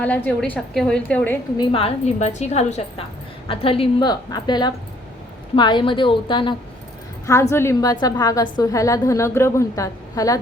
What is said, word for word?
मला जेवढे शक्य होईल तेवढे तुम्ही माळ लिंबाची घालू शकता. आता लिंब आपल्याला माळेमध्ये ओवताना हा जो लिंबाचा भाग असतो ह्याला धनग्र म्हणतात. ह्याला